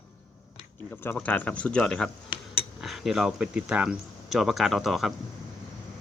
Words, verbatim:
กินกับจอประกาศครับสุดยอดเลยครับเดี๋ยวเราไปติดตามจอประกาศต่อครับ